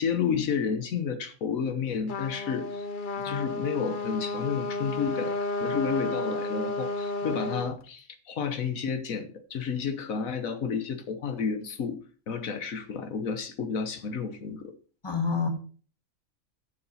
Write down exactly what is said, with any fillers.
揭露一些人性的丑恶面，但是就是没有很强那种冲突感，可能是娓娓道来的，然后会把它画成一些简，就是一些可爱的或者一些童话的元素，然后展示出来。我比较喜，我比较喜欢这种风格。哦，